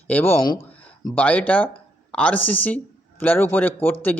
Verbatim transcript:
এবং বায়োটা আরসিসি প্লেয়ারের উপরে করতে